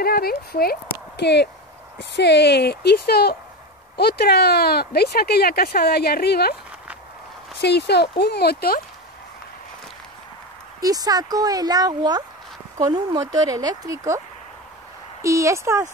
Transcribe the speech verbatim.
grave fue que se hizo otra, ¿veis aquella casa de allá arriba? Se hizo un motor y sacó el agua con un motor eléctrico, y estas